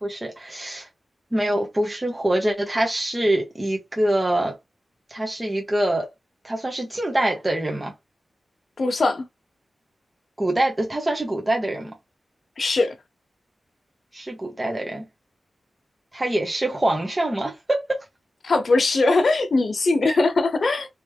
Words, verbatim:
不是，没有，不是活着，他是一个，他是一个，他算是近代的人吗？不算古代的，他算是古代的人吗？是。是古代的人，他也是皇上吗？她不是女性。